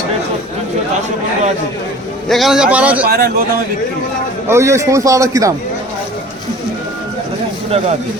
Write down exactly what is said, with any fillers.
এখানে যে পাড়া ওই যে সবুজ পাড়াটা কি দাম?